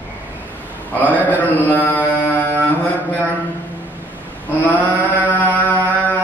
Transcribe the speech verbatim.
Allahu Akbar, Allahu Akbar, Allah.